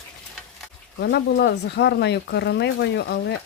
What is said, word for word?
Вона була з гарною кореневою, але